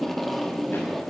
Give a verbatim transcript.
(no speech)